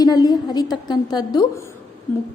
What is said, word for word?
ನಲ್ಲಿ ಹರಿತಕ್ಕಂಥದ್ದು